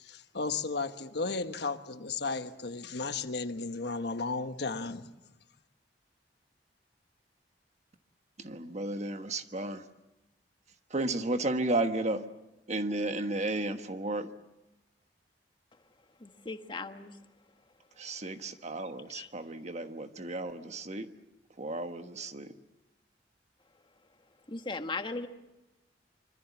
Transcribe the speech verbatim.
Oh, Salaki, go ahead and talk to the site because my shenanigans run a long time. Brother didn't respond. Princess, what time you gotta get up in the in the A M for work? Six hours. Six hours. Probably get like what, three hours of sleep? Four hours of sleep. You said, am I gonna get